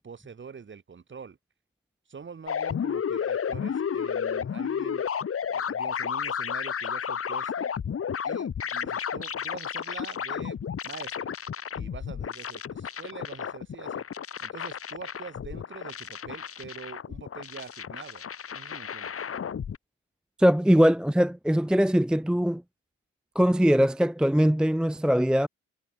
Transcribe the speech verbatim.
poseedores del control. Somos más bien como que actores en, alguien, digamos, en un escenario que ya fue puesto y, y dices, tú, tú vas a hacerla de maestro y vas a desde esa escuela y vas a hacer así, así. Entonces tú actúas dentro de tu papel, pero un papel ya asignado. No sé si me entiendes. O sea, igual, o sea, eso quiere decir que tú consideras que actualmente en nuestra vida